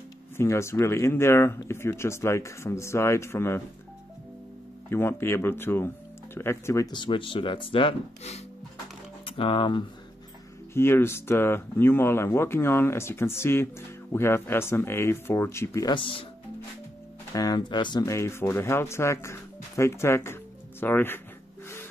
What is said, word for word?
fingers really in there. If you just like from the side, from a, you won't be able to to activate the switch. So that's that. Um, here is the new model I'm working on. As you can see, we have S M A for G P S and S M A for the Haltech, fake tech, sorry.